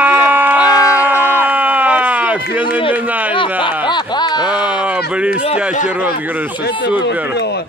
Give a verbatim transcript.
Феноменально! Блестящий розыгрыш, супер!